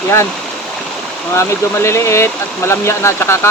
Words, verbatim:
Yan. Mga medyo maliliit at malamya na tsaka